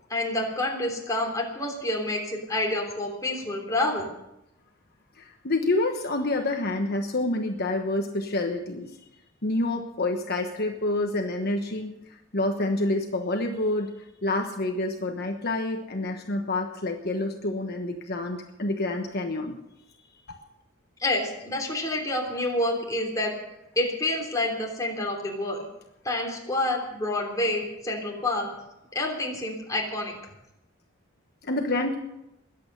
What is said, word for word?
and the country's calm atmosphere makes it ideal for peaceful travel. The U S, on the other hand, has so many diverse specialties. New York for its skyscrapers and energy, Los Angeles for Hollywood, Las Vegas for nightlife, and national parks like Yellowstone and the Grand and the Grand Canyon. Yes, the specialty of New York is that it feels like the center of the world. Times Square, Broadway, Central Park, everything seems iconic. And the Grand